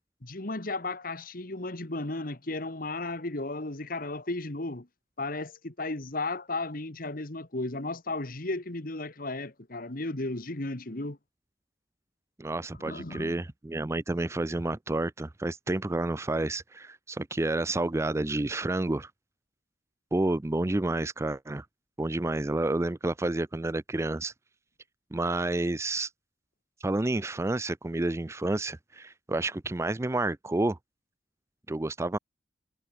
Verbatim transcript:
de uma de abacaxi e uma de banana, que eram maravilhosas. E, cara, ela fez de novo. Parece que tá exatamente a mesma coisa. A nostalgia que me deu daquela época, cara. Meu Deus, gigante, viu? Nossa, pode crer. Minha mãe também fazia uma torta. Faz tempo que ela não faz. Só que era salgada de frango. Pô, bom demais, cara. Bom demais. Ela, eu lembro que ela fazia quando eu era criança. Mas, falando em infância, comida de infância, eu acho que o que mais me marcou, que eu gostava